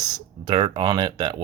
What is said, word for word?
dirt on it that